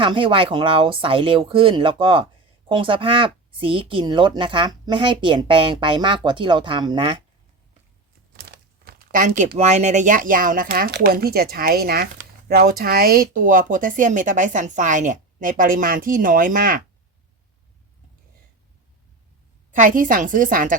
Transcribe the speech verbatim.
ทำให้ไวน์ของเราใสเร็วขึ้นแล้วก็คงสภาพสีกลิ่นรสนะคะไม่ให้เปลี่ยนแปลงไปมากกว่าที่เราทำนะการเก็บไวน์ในระยะยาวนะคะควรที่จะใช้นะเราใช้ตัวโพแทสเซียมเมตาไบต์ซัลไฟด์เนี่ยในปริมาณที่น้อยมากใครที่สั่งซื้อสารจาก